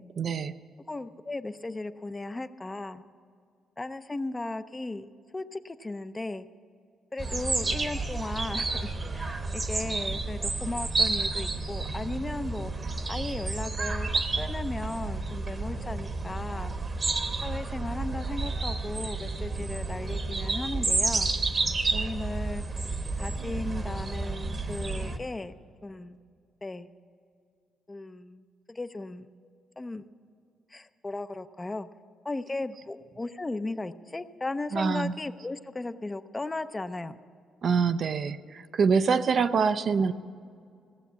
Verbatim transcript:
네. '그걸 왜 메시지를 보내야 할까?'라는 생각이 솔직히 드는데 그래도 일 년 동안 이게 그래도 고마웠던 일도 있고 아니면 뭐 아예 연락을 딱 끊으면 좀 매몰차니까 사회생활 한다 생각하고 메시지를 날리기는 하는데요. 모임을 가진다는 그게 좀 네. 음 그게 좀 좀 뭐라 그럴까요? '아 이게 뭐 무슨 의미가 있지?' 라는 아. 생각이 머릿속에서 계속 떠나지 않아요. 아 네. 그 메시지라고 하시는